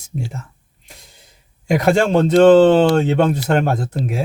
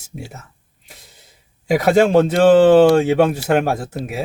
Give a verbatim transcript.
있습니다. 가장 먼저 예방주사를 맞았던 게